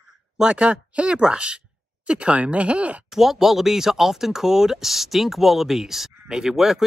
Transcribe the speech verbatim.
like a hairbrush to comb their hair. Swamp wallabies are often called stink wallabies. If you work with